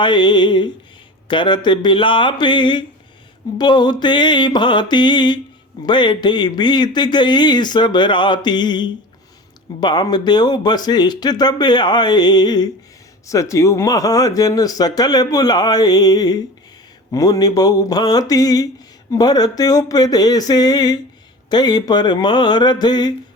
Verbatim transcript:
आए करत बिलापी बहुते भांति बैठे बीत गई सब राती। वामदेव वशिष्ठ तब आए सचिव महाजन सकल बुलाए। मुनि बहु भांति भरत उपदेशे कई परमारथ